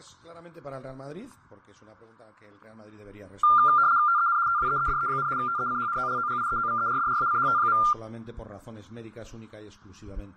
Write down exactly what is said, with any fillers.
Es claramente para el Real Madrid, porque es una pregunta que el Real Madrid debería responderla, pero que creo que en el comunicado que hizo el Real Madrid puso que no, que era solamente por razones médicas única y exclusivamente.